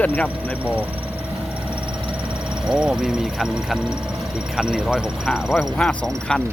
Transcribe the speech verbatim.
เพื่อนครับในโบโอ้มีมีคันคันอีกคันนี่ร้อยหกห้าร้อยหกห้าสองคัน